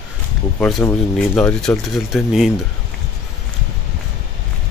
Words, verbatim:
ऊपर से मुझे नींद आ रही, चलते चलते नींद।